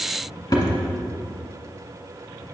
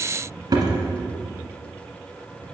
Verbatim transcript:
(no speech)